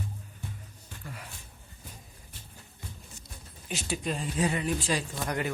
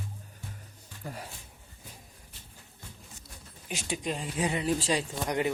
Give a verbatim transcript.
ಇಷ್ಟಕ್ಕೆ ಐದಾರು ನಿಮಿಷ ಆಯಿತು ಹೊರಗಡೆ